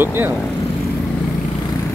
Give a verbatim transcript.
Oke.